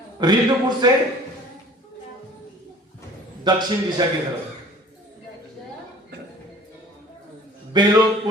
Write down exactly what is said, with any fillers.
रितुपुर से दक्षिण दिशा की तरफ, बेलोदपुर